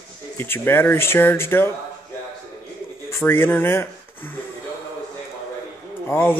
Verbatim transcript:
Get your batteries charged up. Free internet. All